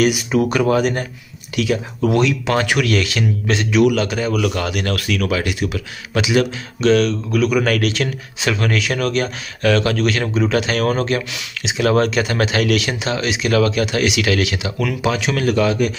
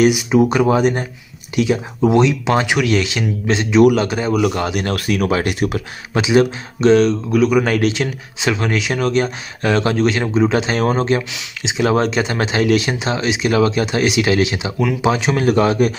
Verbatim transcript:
Phase two करवा देना है, ठीक है। वही पांचों रिएक्शन में से जो लग रहा है वो लगा देना है उस ज़ीनोबाइटिस के ऊपर। मतलब ग्लूकोनाइडेशन सल्फोनेशन हो गया, कॉन्जुगेशन ऑफ ग्लूटाथायोन हो गया, इसके अलावा क्या था, मेथाइलेशन था, इसके अलावा क्या था, एसिटाइलेशन था। उन पांचों में लगा के